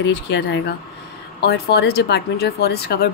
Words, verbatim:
Arrange किया जाएगा। और फॉरेस्ट डिपार्टमेंट जो है फॉरेस्ट कवर